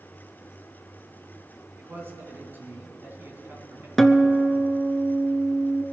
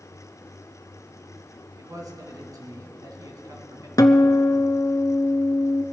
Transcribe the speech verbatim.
It was evident to me that he had come for him.